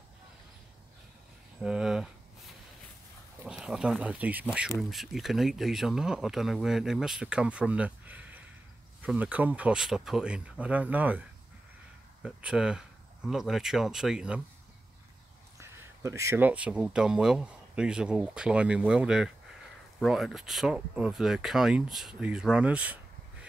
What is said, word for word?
Uh, I don't know if these mushrooms, you can eat these or not. I don't know where, they must have come from the from the compost I put in. I don't know. But uh, I'm not going to chance eating them. But the shallots have all done well. These have all climbing well. They're right at the top of their canes, these runners.